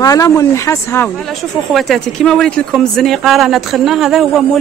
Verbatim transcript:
فوالا مول النحاس هاولي. فوالا شوفوا خواتاتي كما وريت لكم الزنيقه رانا دخلنا، هذا هو مول